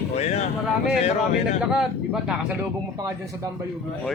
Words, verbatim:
Okay na. Marami, marami naglakad. Diba, kakasalubong mo pa nga dyan sa Dambayugan.